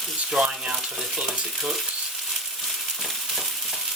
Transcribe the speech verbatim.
It's drying out a little as it cooks.